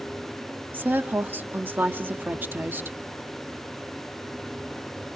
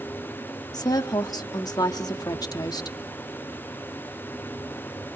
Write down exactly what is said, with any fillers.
Serve hot on slices of French toast.